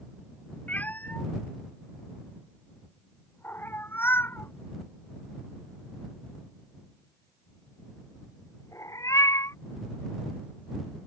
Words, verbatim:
(no speech)